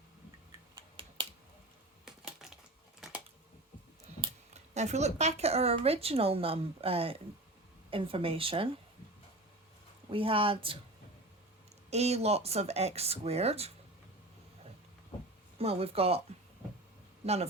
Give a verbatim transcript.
Now if we look back at our original num uh, information, we had a lots of x squared. Well, we've got none of